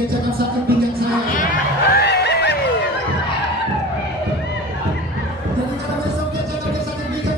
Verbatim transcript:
Jangan sakit pinggang saya. Jadi kalau besok dia jangan sakit pinggang.